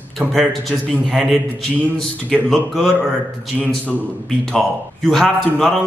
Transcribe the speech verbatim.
compared to just being handed the genes to get look good or the genes to be tall. You have to not only